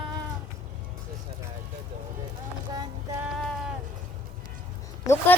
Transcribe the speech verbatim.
Ang ganda. Look at